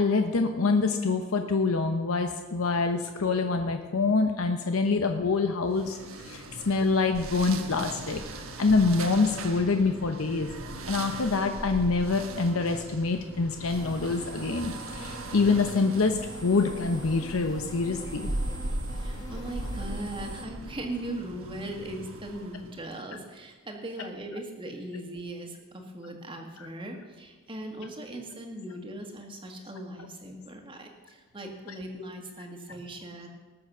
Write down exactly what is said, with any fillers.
left them on the stove for too long while, while scrolling on my phone, and suddenly the whole house smelled like burnt plastic. And my mom scolded me for days. And after that, I never underestimate instant noodles again. Even the simplest food can betray you, seriously. Oh my god, how can you ruin instant noodles? I think like it is the easiest of food ever. And also instant noodles are such a lifesaver, right? Like late night study session